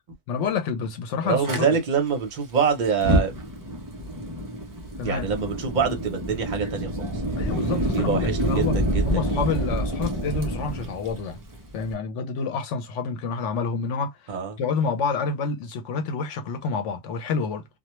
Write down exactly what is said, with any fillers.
ما انا بقول لك البس- بصراحه رغم الصحاب. ذلك لما بنشوف بعض يا- يعني لما بنشوف بعض بتبقى الدنيا حاجة تانية خالص. ايوه بالظبط بيبقى الصراحه وحشني يعني هو، جدا هم جدا. اصحاب ال- اصحاب الابتدائي دول بصراحه مش هيتعوضوا يعني. فاهم يعني بجد دول احسن صحاب يمكن الواحد عملهم، ان هو اه. تقعدوا مع بعض، عارف بقى الذكريات الوحشه كلكم مع بعض او الحلوه برضه.